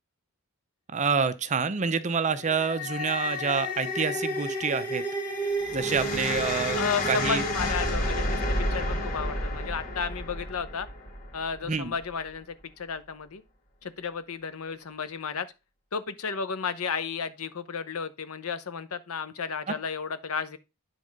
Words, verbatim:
अ, छान. म्हणजे तुम्हाला अशा जुन्या ज्या ऐतिहासिक गोष्टी आहेत, जसे आपले अ, अ, काही संभाजी महाराज वगैरे त्यांचे पिक्चर पण खूप आवडतात. म्हणजे आत्ता आम्ही बघितला होता अ, जो हं. संभाजी महाराजांचा एक पिक्चर आला मधी, छत्रपती धर्मवीर संभाजी महाराज. तो पिक्चर बघून माझी आई, आजी खूप रडले होते. म्हणजे असं म्हणतात ना, आमच्या हां. राजाला एवढा त्रास दिला